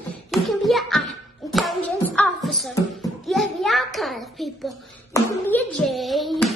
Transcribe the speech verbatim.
You can be an intelligence officer. You're the our kind of people. You can be a J.